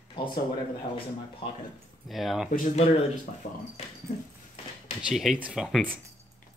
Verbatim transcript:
Also, whatever the hell is in my pocket. Yeah. Which is literally just my phone. And she hates phones.